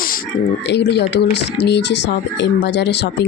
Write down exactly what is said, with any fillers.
এইগুলো যতগুলো নিয়েছি সব এম বাজারে শপিং